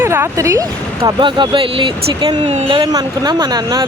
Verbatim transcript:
రాత్రి గబా గబా వెళ్ళి చికెన్ లేదేమనుకున్నా మా నాన్న